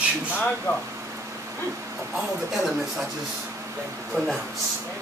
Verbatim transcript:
choose of all the elements I just pronounced.